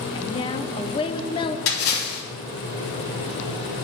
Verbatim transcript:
Now a windmill